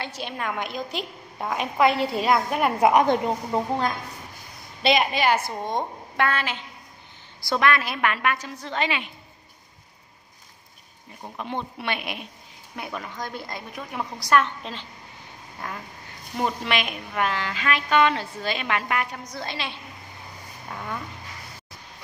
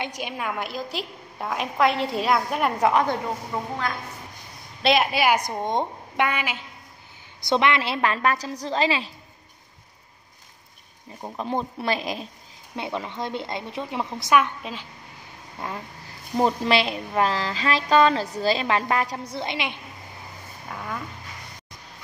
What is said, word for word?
Anh chị em nào mà yêu thích đó, em quay như thế là rất là rõ rồi đúng, đúng không ạ? Đây ạ, đây là số ba này. Số ba này em bán ba trăm rưỡi này. Đây cũng có một mẹ, mẹ của nó hơi bị ấy một chút nhưng mà không sao. Đây này. Đó. Một mẹ và hai con ở dưới em bán ba trăm rưỡi này. Đó.